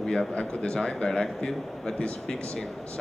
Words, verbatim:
We have Eco Design Directive that is fixing